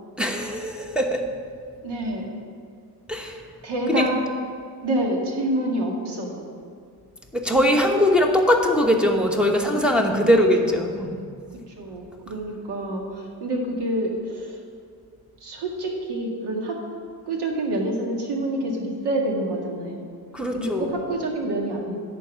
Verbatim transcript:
네. 근데 대답, 네, 질문이 없어요. 저희 한국이랑 똑같은 거겠죠. 뭐 저희가 상상하는 그대로겠죠. 그렇죠. 그러니까 근데 그게 솔직히 그런 학구적인 면에서는 질문이 계속 있어야 되는 거잖아요. 그리고 그렇죠. 학구적인 면이 아니고